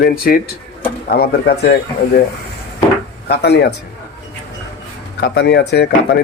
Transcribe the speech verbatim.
bedsheet আমাদের কাছে যে কাতানি আছে, কাতানি আছে কাতানি